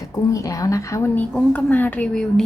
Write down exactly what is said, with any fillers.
กุ้งอีกแล้วนะคะวันนี้กุ้งก็มารีวิว